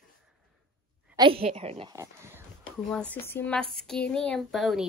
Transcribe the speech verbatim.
I hit her in the head. Who wants to see my skinny and bony?